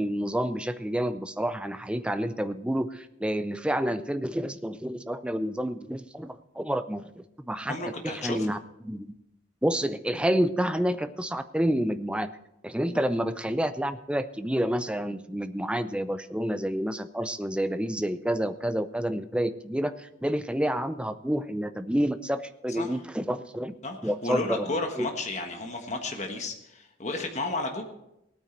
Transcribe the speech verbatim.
النظام بشكل جامد بصراحه. انا احييك على اللي انت بتقوله، لان فعلا فرقه استون فيلا سواء احنا بالنظام الجديد عمرك ما هتشوفها حتى تحلم. بص الحلم بتاعنا كانت تصعد تاني من المجموعات، لكن انت لما بتخليها تلعب فرق كبيره مثلا في المجموعات زي برشلونه زي مثلا ارسنال زي باريس زي كذا وكذا وكذا من الفرق الكبيره، ده بيخليها عندها طموح انها طب ليه ما تكسبش الفرقه دي. ولولا الكوره في ماتش، يعني هم في ماتش باريس وقفت معاهم على جول